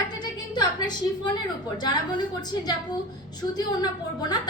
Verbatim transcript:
এটা কিন্তু আপনার শিফনের উপর, যারা মনে করছেন যে আপু সুতি ওড়না পরবো না